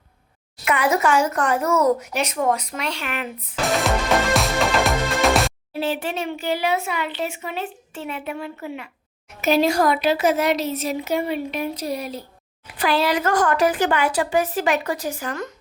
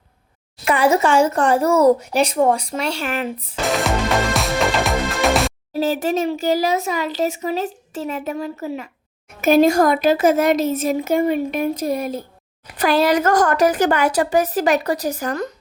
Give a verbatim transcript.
కాదు కాదు కాదు లెట్స్ వాష్ మై హ్యాండ్స్. నేనైతే నిమ్మకాయలో సాల్ట్ వేసుకొని తినేద్దాం అనుకున్నా, కానీ హోటల్ కదా డీసెంట్గా మెయింటైన్ చేయాలి. ఫైనల్గా హోటల్కి బాయ్ చెప్పేసి బయటకు వచ్చేసాం.